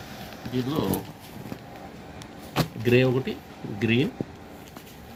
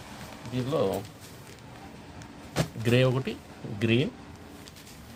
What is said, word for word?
దీనిలో గ్రే ఒకటి, గ్రీన్,